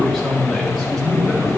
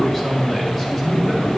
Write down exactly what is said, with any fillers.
Some layers.